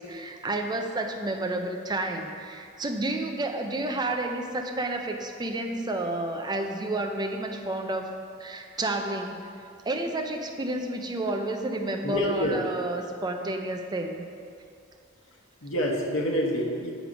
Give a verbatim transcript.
I was such memorable time. So do you get do you have any such kind of experience uh, as you are very much fond of traveling? Any such experience which you always remember Yes, or yes. a spontaneous thing? Yes, definitely.